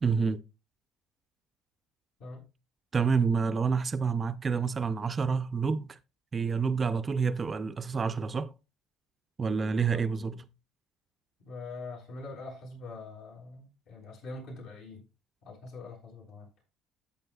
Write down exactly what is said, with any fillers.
مهم. تمام. تمام. لو انا احسبها معاك كده مثلا عشرة لوج، هي لوج على طول هي بتبقى الاساس عشرة صح؟ ولا ليها ايه بالظبط؟ بالظبط؟ احسبها بالآلة الحاسبة، يعني أصل هي ممكن تبقى إيه، على حسب الآلة الحاسبة معاك.